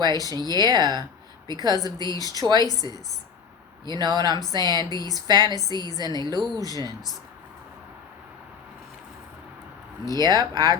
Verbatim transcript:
situation. Yeah, because of these choices. You know what I'm saying? These fantasies and illusions. Yep, I